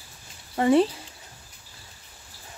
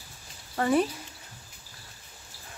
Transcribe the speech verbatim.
아니?